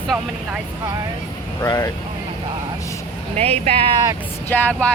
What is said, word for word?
So many nice cars. Right. Oh my gosh. Maybachs, Jaguars.